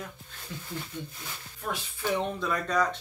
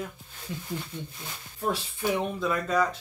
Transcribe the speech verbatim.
First film that I got